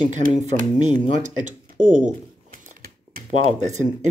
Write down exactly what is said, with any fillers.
coming from me, not at all. Wow, that's an